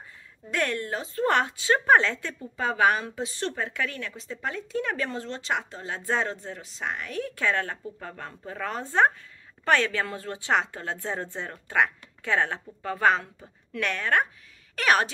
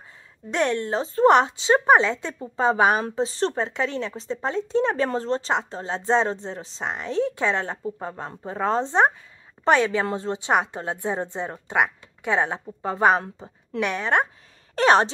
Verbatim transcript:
dello swatch palette Pupa Vamp. Super carine queste palettine. Abbiamo swatchato la zero zero sei, che era la Pupa Vamp rosa, poi abbiamo swatchato la zero zero tre, che era la Pupa Vamp nera, e oggi